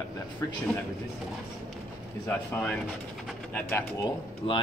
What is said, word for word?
That friction, that resistance, is I find that back wall line